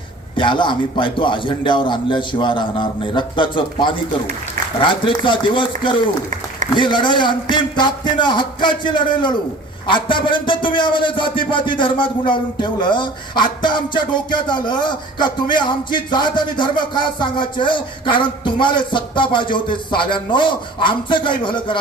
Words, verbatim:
त्याला आम्ही पाहतो अजेंड्यावर आणल्याशिवाय राहणार नाही. रक्ताचं पाणी करू, रात्रीचा दिवस करू, ही लढाई अंतिम ताकदीनं हक्काची लढाई लढू. आतापर्यंत तुम्ही आम्हाला जातीपाती धर्मात गुंडाळून ठेवलं. आता आमच्या डोक्यात आलं का तुम्ही आमची जात आणि धर्म का सांगायचे, कारण तुम्हाला सत्ता पाहिजे होते साल्यांनो. आमचं काही भलं करा.